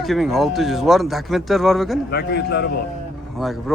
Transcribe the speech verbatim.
ikki ming olti yuz bor. Dokumentlar bormi ekan? Dokumentlari bor.